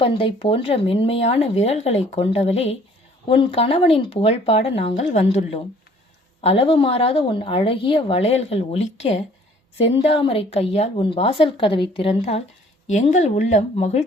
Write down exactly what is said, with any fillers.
பந்தை போன்ற மென்மையான விரல்களை கொண்டவளே, உன் கணவனின் புகழ்பாட நாங்கள் வந்துள்ளோம். அளவு மாறாத உன் அழகிய வளையல்கள் ஒலிக்க, செந்தாமரை கையால் உன் வாசல் கதவை திறந்தால் எங்கள் உள்ளம் மகிழ்ச்சி